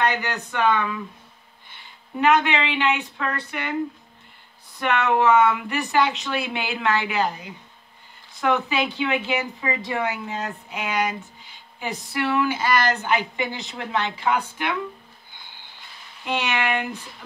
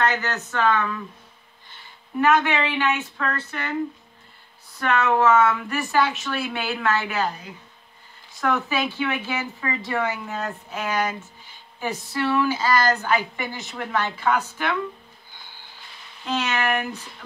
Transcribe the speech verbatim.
by this um, not very nice person. So um, this actually made my day. So thank you again for doing this. And as soon as I finish with my custom and